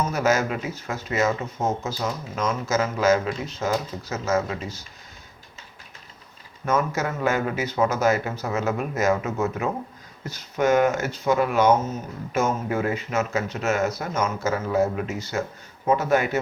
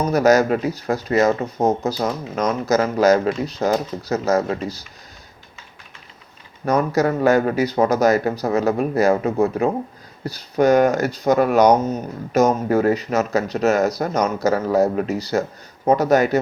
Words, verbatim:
Among the liabilities, first we have to focus on non-current liabilities or fixed liabilities. Non-current liabilities, what are the items available? We have to go through. It's for, it's for a long term duration or considered as a non-current liabilities. What are the items